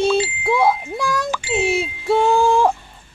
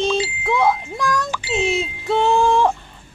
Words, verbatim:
Kiko nang Kiko.